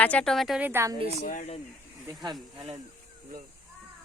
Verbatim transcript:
কাঁচা টমেটোর দাম বেশি দেখাবি তাহলে